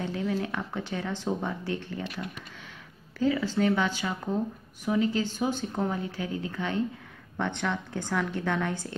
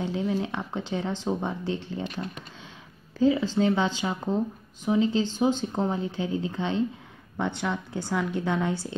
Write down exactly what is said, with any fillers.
पहले मैंने आपका चेहरा सौ बार देख लिया था। फिर उसने बादशाह को सोने के सौ सिक्कों वाली थैली दिखाई। बादशाह किसान की दानाई से